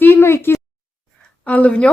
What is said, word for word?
постійно якісь, але в нього